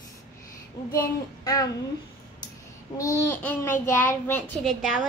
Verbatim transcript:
Then um, me and my dad went to the Dollar